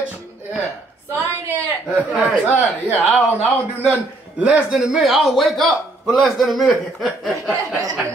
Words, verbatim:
Yeah. Sign it. Right. Sign it. Yeah, I don't, I don't do nothing less than a million. I don't wake up for less than a million.